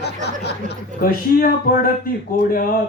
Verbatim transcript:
कशी पडती कोड्यात